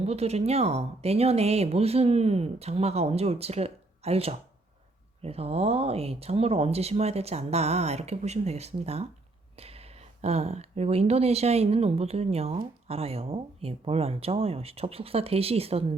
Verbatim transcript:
농부들은요 내년에 몬순 장마가 언제 올지를 알죠. 그래서 예, 작물을 언제 심어야 될지 안다 이렇게 보시면 되겠습니다. 아, 그리고 인도네시아에 있는 농부들은요 알아요. 예, 뭘 알죠? 역시 접속사 대시 있었는데